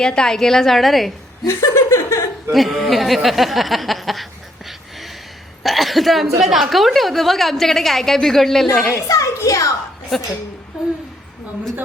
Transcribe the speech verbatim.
आता ऐकायला जाणार आहे तर आम्ही तुला दाखवून ठेवतो बघ आमच्याकडे काय काय बिघडलेलं आहे.